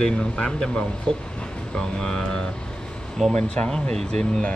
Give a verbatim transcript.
zin tám trăm vòng phút, còn uh, mô men xoắn thì zin là